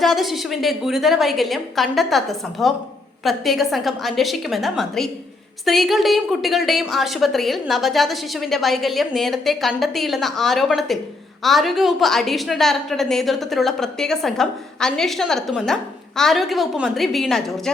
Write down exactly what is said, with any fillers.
നവജാത ശിശുവിന്റെ ഗുരുതര വൈകല്യം കണ്ടെത്താത്ത സംഭവം പ്രത്യേക സംഘം അന്വേഷിക്കുമെന്ന് മന്ത്രി. സ്ത്രീകളുടെയും കുട്ടികളുടെയും ആശുപത്രിയിൽ നവജാത ശിശുവിന്റെ വൈകല്യം നേരത്തെ കണ്ടെത്തിയില്ലെന്ന ആരോപണത്തിൽ ആരോഗ്യവകുപ്പ് അഡീഷണൽ ഡയറക്ടറുടെ നേതൃത്വത്തിലുള്ള പ്രത്യേക സംഘം അന്വേഷണം നടത്തുമെന്ന് ആരോഗ്യവകുപ്പ് മന്ത്രി വീണ ജോർജ്.